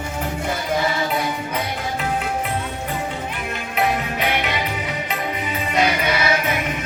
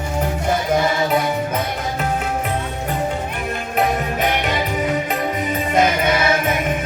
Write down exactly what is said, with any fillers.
(no speech)